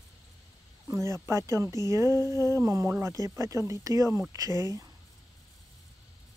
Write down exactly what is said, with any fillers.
giờ ba chân tí mà một lọ chế ba chân tí tiêu một chế